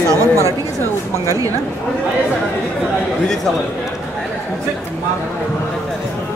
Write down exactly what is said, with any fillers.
सावंत मराठी के बंगाली है ना? विजय सावंत